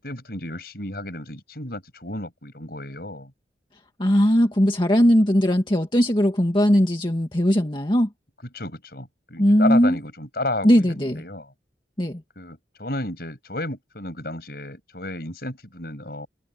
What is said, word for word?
그때부터 인제 열심히 하게 되면서 이제 친구들한테 조언을 얻고 이런 거예요. 아 공부 잘하는 분들한테 어떤 식으로 공부하는지 좀 배우셨나요? 그쵸, 그쵸. 그 이렇게 음. 따라다니고 좀 따라하고 네네네. 이랬는데요. 네. 그 저는 인제 저의 목표는 그 당시에 저의 인센티브는 어